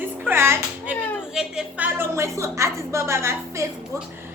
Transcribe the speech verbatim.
subscribe et puis tu rete follow moi sur Artist Barbara Facebook.